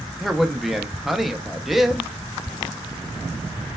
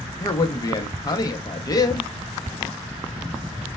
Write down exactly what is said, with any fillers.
There wouldn't be any honey if I did.